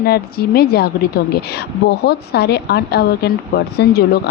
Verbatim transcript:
Energy में जागृत होंगे। बहुत सारे अनअवेकेंड पर्सन जो लोग